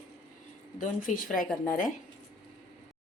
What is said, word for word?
दोन fish fry करणार आहे.